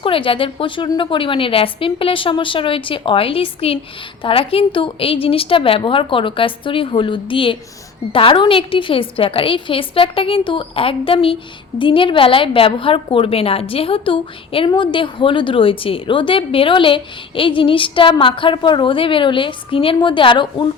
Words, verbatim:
করে যাদের প্রচণ্ড পরিমাণে র্যাশ পিম্পলের সমস্যা রয়েছে, অয়েলি স্কিন, তারা কিন্তু এই জিনিসটা ব্যবহার করো কাস্তুরি হলুদ দিয়ে। দারুণ একটি ফেস প্যাক। আর এই ফেস প্যাকটা কিন্তু একদমই দিনের বেলায় ব্যবহার করবে না, যেহেতু এর মধ্যে হলুদ রয়েছে। রোদে বেরোলে এই জিনিসটা মাখার পর রোদে বেরোলে স্কিনের মধ্যে আরও উল্টো